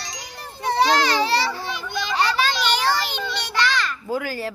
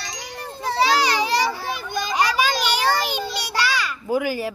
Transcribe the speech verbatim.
예방예용입니다. 뭐를 예방?